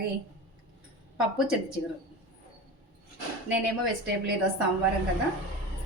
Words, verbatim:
పప్పు చింతచిగురు. నేనేమో వెజిటేబుల్ ఈరోజు సోమవారం కదా,